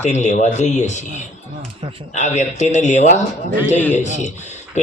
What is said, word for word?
વ્યક્તિને લેવા જઈએ છીએ આ વ્યક્તિને લેવા જઈએ છીએ